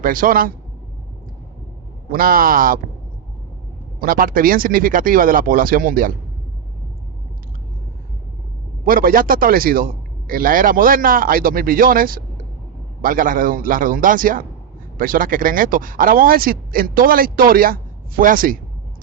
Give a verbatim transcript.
personas, una, una parte bien significativa de la población mundial. Bueno, pues ya está establecido. En la era moderna hay dos mil billones, valga la redundancia, personas que creen esto. Ahora vamos a ver si en toda la historia fue así.